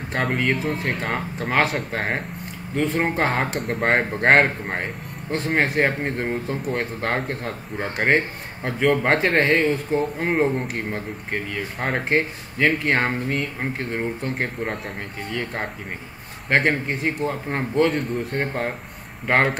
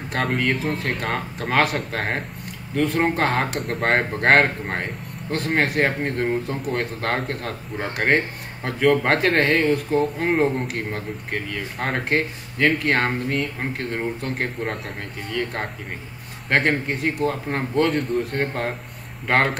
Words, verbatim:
काबिलियतों से कमा सकता है, दूसरों का हक दबाए बगैर कमाए, उसमें से अपनी ज़रूरतों को एतदाल के साथ पूरा करे और जो बच रहे उसको उन लोगों की मदद के लिए उठा रखे जिनकी आमदनी उनकी ज़रूरतों के पूरा करने के लिए काफ़ी नहीं, लेकिन किसी को अपना बोझ दूसरे पर डाल